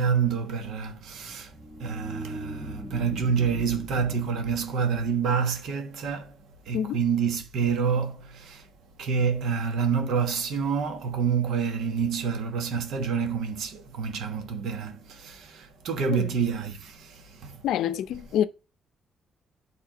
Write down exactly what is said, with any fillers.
per, eh, per raggiungere risultati con la mia squadra di basket e mm-hmm. quindi spero che eh, l'anno prossimo o comunque l'inizio della prossima stagione cominci, comincia molto bene. Tu che obiettivi hai? Beh, innanzitutto